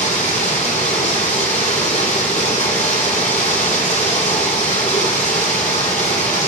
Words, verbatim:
(no speech)